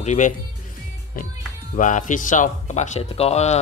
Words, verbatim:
ribe. Và phía sau các bác sẽ có